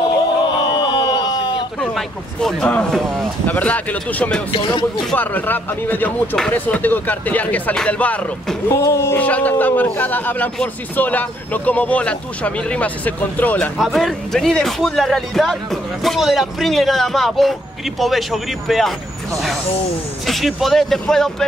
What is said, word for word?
El micrófono. La verdad que lo tuyo me sonó muy bufarro. El rap a mí me dio mucho, por eso no tengo que cartelear que salí del barro. Mi llanta está marcada, hablan por sí sola. No como vos, la tuya, mi rima sí se controla. A ver, vení de hood la realidad. Juego de la pringue nada más. Vos, gripo bello, gripe A. Si podés te puedo pegar.